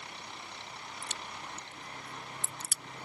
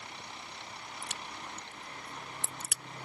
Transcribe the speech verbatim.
(no speech)